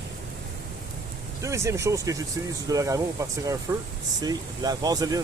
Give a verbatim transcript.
Deuxième chose que j'utilise de leur amour pour partir un feu, c'est de la vaseline